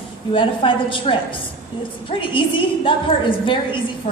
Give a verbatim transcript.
You edify the trips. It's pretty easy. That part is very easy for